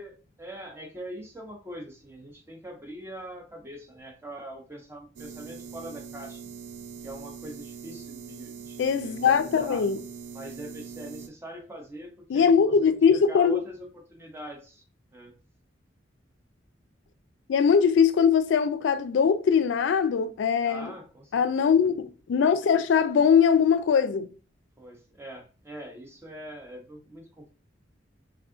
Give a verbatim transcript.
É, é que isso é uma coisa, assim, a gente tem que abrir a cabeça, né? Aquela, o pensamento, pensamento fora da caixa, que é uma coisa difícil de... de Exatamente. De mas é, é necessário fazer porque e é muito difícil quando... outras oportunidades. É. E é muito difícil quando você é um bocado doutrinado é, ah, a não, não se achar bom em alguma coisa. Pois, é, é isso é, é muito complicado.